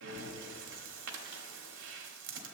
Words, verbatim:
(no speech)